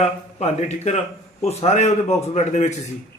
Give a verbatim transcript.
ਭਾਂਡੇ ਠੀਕਰ ਉਹ ਸਾਰੇ ਉਹਦੇ ਬਾਕਸ ਬੈੱਡ ਦੇ ਵਿੱਚ ਸੀ।